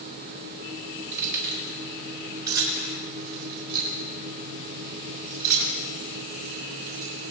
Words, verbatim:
(no speech)